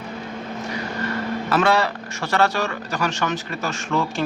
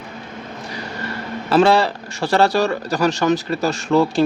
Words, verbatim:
আমরা সচরাচর যখন সংস্কৃত শ্লোক